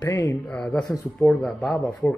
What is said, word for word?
pain uh, doesn't support the B A B A for